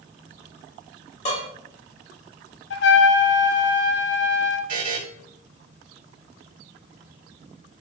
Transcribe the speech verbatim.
(no speech)